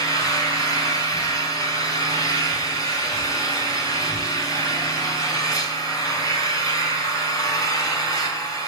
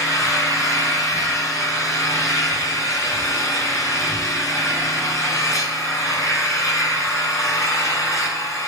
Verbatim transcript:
(no speech)